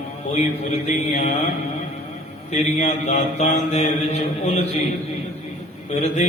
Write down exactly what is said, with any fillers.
ਹੋਈ ਫਿਰਦੀਆਂ ਤੇਰੀਆਂ ਦਾਤਾਂ ਦੇ ਵਿੱਚ ਉਲਝੀ ਫਿਰਦੀ